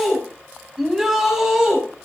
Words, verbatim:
No!